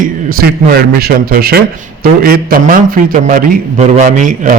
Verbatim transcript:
સીટનું admission થશે, તો એ તમામ ફી તમારી ભરવાની